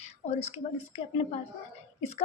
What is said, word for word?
और उसके बाद उसके अपने पास इसका